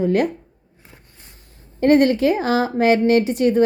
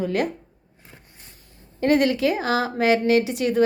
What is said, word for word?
ഇനി ഇതിലേക്ക് ആ മാരിനേറ്റ് ചെയ്ത്